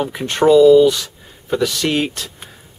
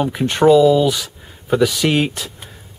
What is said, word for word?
controls for the seat,